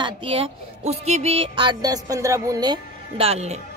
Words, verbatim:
आती है उसकी भी आठ दस पंद्रह बूंदे डाल लें।